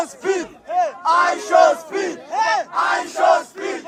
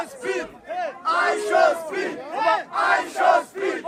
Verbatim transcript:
Speed! I show speed! I show speed!